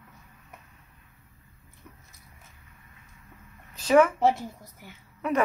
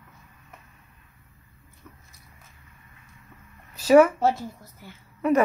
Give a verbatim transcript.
Все? Очень вкусно. Ну, да.